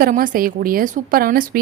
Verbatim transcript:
பயங்கரமாக செய்யக்கூடிய சூப்பரான ஸ்வீட்